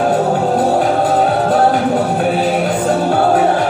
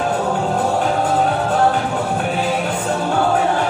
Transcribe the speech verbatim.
(no speech)